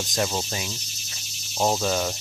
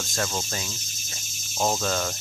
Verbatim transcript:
several things. All the